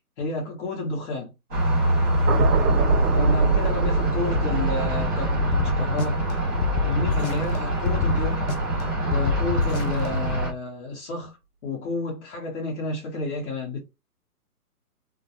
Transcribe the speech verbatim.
هي قوة الدخان. لما كده بقى بناخد قوة ال مش كهربا، الميكا اللي هي قوة الضوء وقوة ال- الصخر وقوة حاجة تانية كده مش فاكر هي ايه كمان.